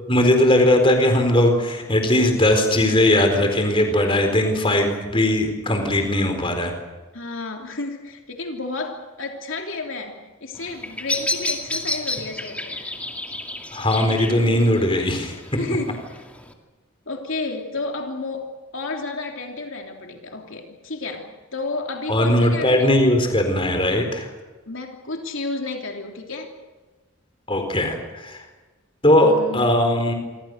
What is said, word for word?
मुझे तो लग रहा था कि हम लोग एटलीस्ट दस चीजें याद रखेंगे, बट आई थिंक फाइव भी कंप्लीट नहीं हो पा रहा है। हाँ लेकिन बहुत अच्छा गेम है, इससे ब्रेन की भी एक्सरसाइज हो रही है शायद। हाँ, मेरी तो नींद उड़ गई। ओके, तो अब मो और ज्यादा अटेंटिव रहना पड़ेगा। ओके ठीक है, तो अभी और कौन सी नोटपैड कैटेगरी? नहीं यूज करना है, राइट? मैं कुछ यूज नहीं कर रही हूँ, ठीक है। ओके, तो हम्म,